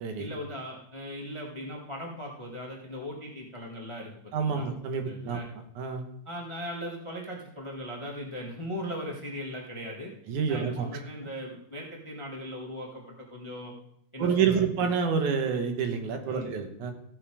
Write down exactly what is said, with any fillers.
சரி. இல்ல வந்து அ இல்ல அப்டின்னா படம் பார்க்குவது, அதுக்கு இந்த ஓடிடி தளங்கள்லாம் இருக்கு பார்த்தீங்களா? ஆமாமா. இந்த சமீபத்தில இதுல. ஆமா. ஆ. ஆ நான் அல்லது தொலைக்காட்சி தொடர்கள். அதாவது இந்த நம்ம ஊர்ல வர சீரியல்லாம் கிடையாது. ஐய்யய்யோ! நான் என்ன ஆமா. சொல்றேன்னா, இந்த மேற்கத்திய நாடுகள்ல உருவாக்கப்பட்ட கொஞ்சம் என்ன ஒரு சொல்றது? விறுவிறுப்பான ஒரு இது இல்லைங்களா? ம். தொடர்கள். அ.